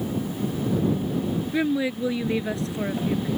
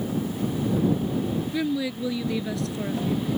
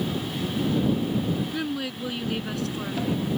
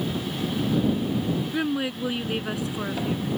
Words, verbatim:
From Muig, will you leave us for a few minutes?